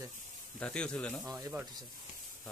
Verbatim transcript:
দাঁতি উঠিলে ন? অঁ, এইবাৰ উঠিছে।